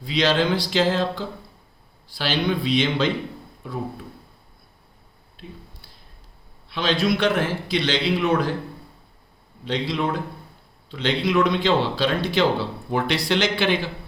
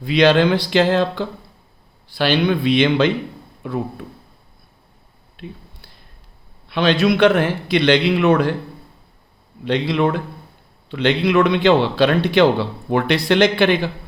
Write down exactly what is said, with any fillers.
We R M S क्या है आपका, साइन में V M by root two. ठीक, हम एज्यूम कर रहे हैं कि लैगिंग लोड है, लैगिंग लोड है तो लैगिंग लोड में क्या होगा, करंट क्या होगा, वोल्टेज से लैग करेगा।